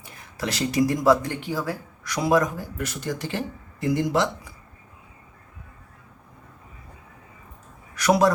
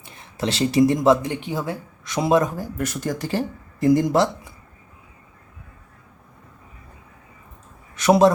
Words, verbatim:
তাহলে সেই তিন দিন বাদ দিলে কি হবে? সোমবার হবে। বৃহস্পতিবার থেকে তিন দিন বাদ সোমবার